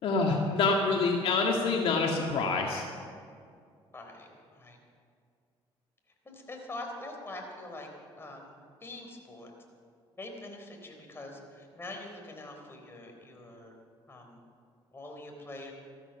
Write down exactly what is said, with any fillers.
Ugh, not really honestly, not a surprise. Right, right. And s and so I f that's why I feel like, um, team sports, they benefit you because now you're looking out for your your, um all of your players.